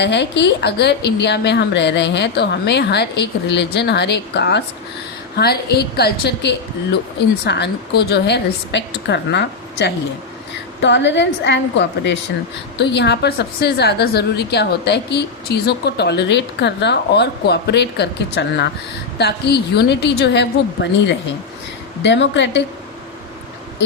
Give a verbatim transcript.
है कि अगर इंडिया में हम रह रहे हैं तो हमें हर एक रिलीजन, हर एक कास्ट, हर एक कल्चर के इंसान को जो है रिस्पेक्ट करना चाहिए। टॉलरेंस एंड कोऑपरेशन, तो यहाँ पर सबसे ज़्यादा ज़रूरी क्या होता है कि चीज़ों को टॉलरेट करना और कोऑपरेट करके चलना, ताकि यूनिटी जो है वो बनी रहे। डेमोक्रेटिक